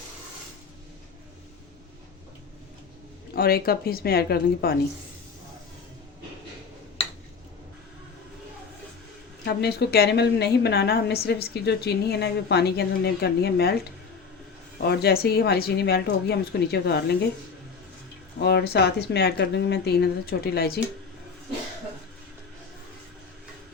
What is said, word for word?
और एक कप ही इसमें ऐड कर दूँगी पानी। हमने इसको कैरेमल नहीं बनाना, हमने सिर्फ इसकी जो चीनी है ना वो पानी के अंदर हमने करनी है मेल्ट। और जैसे ही हमारी चीनी मेल्ट होगी हम इसको नीचे उतार लेंगे। और साथ इसमें ऐड कर दूँगी मैं तीन अदद छोटी इलायची।